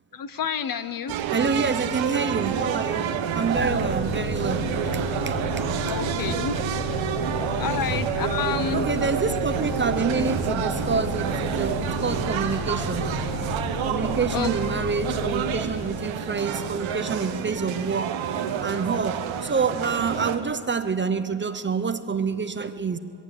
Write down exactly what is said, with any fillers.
I'm fine, and you? Hello, yes, I can hear you. How are you? I'm very well, I'm very well. Okay. All right. Um. Okay, there's this topic I've been meaning to discuss. It's called communication. Communication in marriage, communication between friends, communication in place of work, and all. So uh, I will just start with an introduction. What communication is.